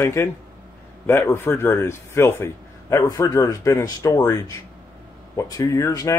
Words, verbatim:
thinking, that refrigerator is filthy. That refrigerator's been in storage, what, two years now?